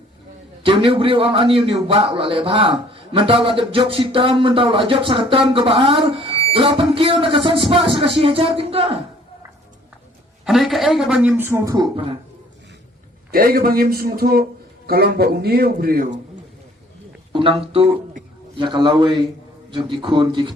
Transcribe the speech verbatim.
Chiều niu brio am aniu niu ba la le ba. Mentau la job sitam, mentau la job sakatan ke baar. La penkiu na kasan spa sa kasi hajar tingka. Hanai ka ai ka bangim smutu pa. Ka ai ka bangim smutu kalong ba uniu brio. Unang tu ya kalaway jog ikun